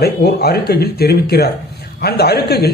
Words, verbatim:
ஓர் அறிக்கையில் தெரிவிக்கிறார். அந்த அறிக்கையில்